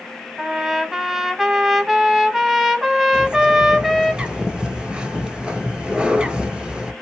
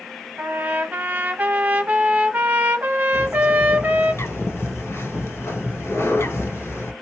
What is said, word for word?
(no speech)